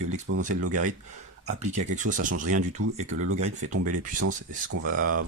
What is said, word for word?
que l'exponentielle logarithme appliqué à quelque chose, ça change rien du tout, et que le logarithme fait tomber les puissances, et ce qu'on va